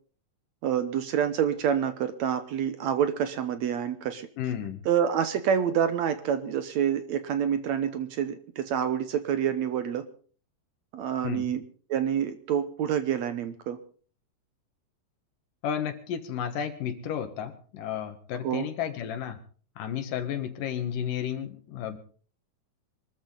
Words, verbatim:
अ, दुसऱ्यांचा विचार न करता आपली आवड कशामध्ये आहे आणि कशी हं. तर असे काही उदाहरणं आहेत का? जसे एखाद्या मित्राने तुमचे त्याचं आवडीचं करियर निवडलं हं. आणि त्याने तो पुढे गेला नेमकं? अ, नक्कीच माझा एक मित्र होता. अ, तर हो. त्याने काय केलं ना, आम्ही सर्व मित्र इंजिनिअरिंग अ